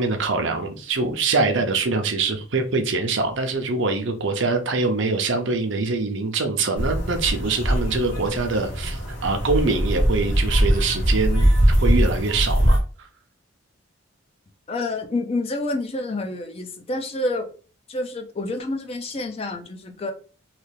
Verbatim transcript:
面的考量，就下一代的数量其实会会减少。但是如果一个国家它又没有相对应的一些移民政策，那那岂不是他们这个国家的啊、呃、公民也会就随着时间会越来越少吗？呃，你你这个问题确实很有意思，但是就是我觉得他们这边现象就是跟